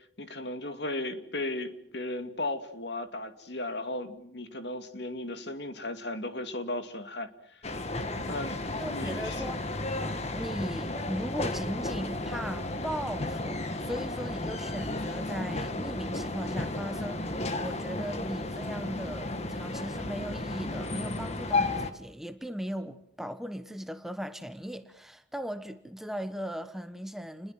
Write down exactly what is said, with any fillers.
你可能就会被别人报复啊、打击啊，然后你可能连你的生命财产都会受到损害。嗯，我觉得说，你如果仅仅怕报复，所以说你就选择在匿名情况下发声，我觉得你这样的尝试是没有意义的，没有帮助到你自己，也并没有保护你自己的合法权益。但我举知道一个很明显的例